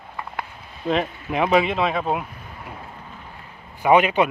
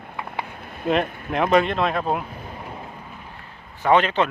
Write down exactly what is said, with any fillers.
แนวเบิ้งนิดหน่อยครับผมเสาจากต้น